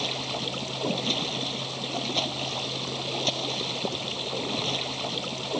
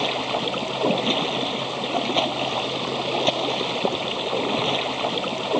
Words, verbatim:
(no speech)